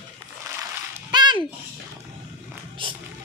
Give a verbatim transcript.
ten